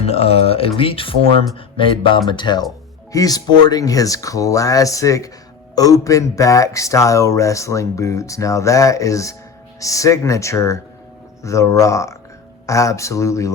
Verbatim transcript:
uh, Elite form made by Mattel. He's sporting his classic open back style wrestling boots. Now that is signature The Rock. I absolutely love